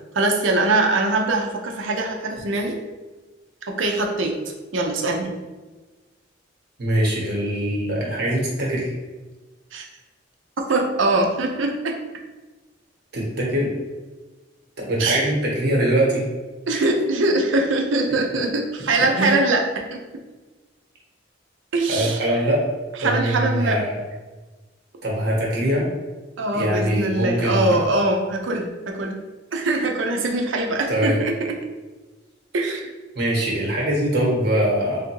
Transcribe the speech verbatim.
خلاص يلا، انا انا هبدأ هفكر في حاجة حاجة في دماغي. اوكي حطيت، يلا اسألني. ماشي. ال- الحاجات دي بتتاكل؟ اه. تتاكل. طب الحاجات دي بتاكليها دلوقتي؟ حالا حالا لا. حالا حالا لا. حالا حالا لا. أم، طب هتاكليها؟ اه بإذن يعني الله، ممكن. اه اه هاكلها هاكلها. هاكلها، سيبني في حالي بقى. طيب ماشي. الحاجة دي طب